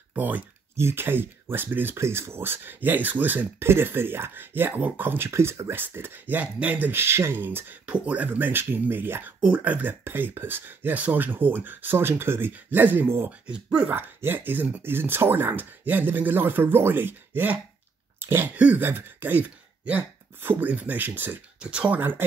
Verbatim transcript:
by U K West Midlands Police Force. Yeah, it's worse than paedophilia. Yeah, I want Coventry Police arrested. Yeah, named and shamed, put all over mainstream media, all over the papers. Yeah, Sergeant Horton, Sergeant Kirby, Leslie Moore, his brother, yeah, is in, is in Thailand. Yeah, living a life for Riley. Yeah, yeah, who they've gave, yeah, football information to, to Thailand.